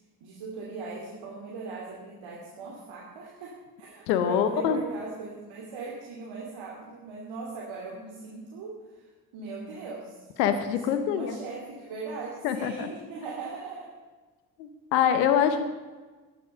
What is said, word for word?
de tutoriais de como melhorar as habilidades com a faca para poder Show. cortar as coisas mais certinho, mais rápido. Mas nossa, agora eu me sinto, meu Deus, Chefe de me sinto uma cozinha. chefe de verdade, sim. Ah, eu acho.